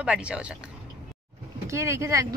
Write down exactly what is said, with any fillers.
বাড়ি যাওয়া যাক। গিয়ে দেখে একদম